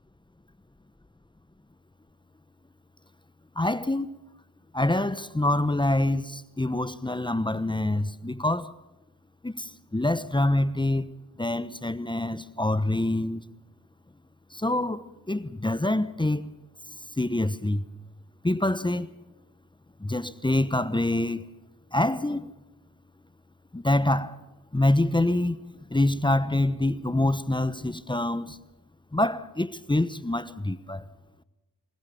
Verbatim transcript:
I think adults normalize emotional numberness because it's less dramatic than sadness or rage, so it doesn't take seriously. People say just take a break as it that uh, magically restarted the emotional systems, but it feels much deeper.